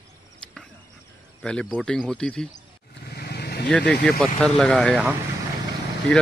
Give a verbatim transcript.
पहले बोटिंग होती थी। ये देखिए पत्थर लगा है यहाँ।